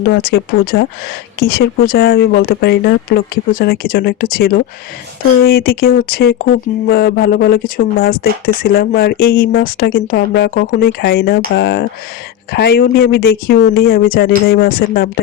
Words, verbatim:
তো আজকে পূজা, কিসের পূজা আমি বলতে পারি না, লক্ষ্মী পূজা না কি যেন একটা ছিল। তো এইদিকে হচ্ছে খুব ভালো ভালো কিছু মাছ দেখতেছিলাম, আর এই মাছটা কিন্তু আমরা কখনোই খাই না বা খাইও নি, আমি দেখিও নি, আমি জানি না এই মাছের নামটা